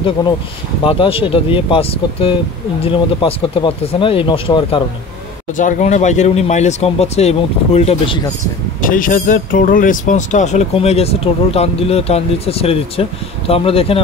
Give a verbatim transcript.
কোনো বাতাস এটা দিয়ে পাস করতে ইঞ্জিনের মধ্যে পাস করতে পারতেছে না এই নষ্ট হওয়ার কারণে, যার কারণে বাইকের উনি মাইলেজ কম পাচ্ছে এবং ফুয়েলটা বেশি খাচ্ছে। সেই সাথে টোটাল রেসপন্সটা আসলে কমে গেছে, টোটাল টান দিলে টান দিচ্ছে ছেড়ে দিচ্ছে। তো আমরা দেখেন